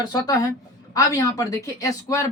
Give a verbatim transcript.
स्वतः है। अब यहाँ पर देखिए स्क्वायर